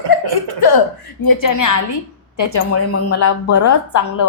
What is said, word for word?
इतकं याच्याने आली. त्याच्यामुळे मग मला बरंच चांगलं